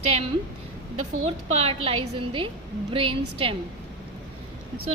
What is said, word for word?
stem. The fourth part lies in the brain stem. So